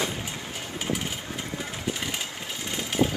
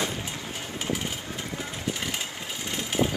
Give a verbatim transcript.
(no speech)